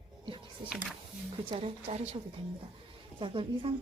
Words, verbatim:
이렇게 쓰시면 글자를 자르셔도 됩니다. 자, 그럼 이 상태